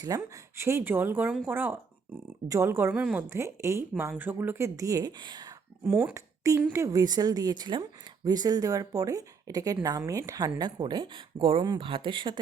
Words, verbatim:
ছিলাম সেই জল গরম করা জল গরমের মধ্যে এই মাংসগুলোকে দিয়ে মোট তিনটে হুইসেল দিয়েছিলাম। হুইসেল দেওয়ার পরে এটাকে নামিয়ে ঠান্ডা করে গরম ভাতের সাথে